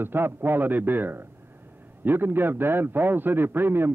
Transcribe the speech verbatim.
top quality beer. You can give Dad Fall City Premium